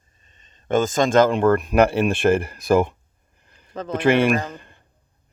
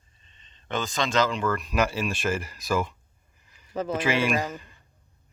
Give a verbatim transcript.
Well, the sun's out and we're not in the shade, so between